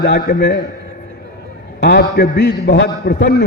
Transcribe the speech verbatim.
जाके मैं आपके बीच बहुत प्रसन्न